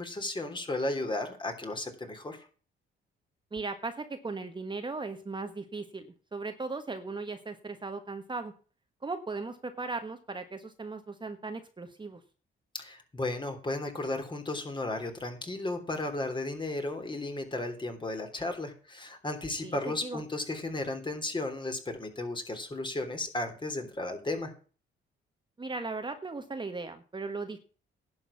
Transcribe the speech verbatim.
Conversación suele ayudar a que lo acepte mejor. Mira, pasa que con el dinero es más difícil, sobre todo si alguno ya está estresado o cansado. ¿Cómo podemos prepararnos para que esos temas no sean tan explosivos? Bueno, pueden acordar juntos un horario tranquilo para hablar de dinero y limitar el tiempo de la charla. Sí, Anticipar te los sigo. puntos que generan tensión les permite buscar soluciones antes de entrar al tema. Mira, la verdad me gusta la idea, pero lo difícil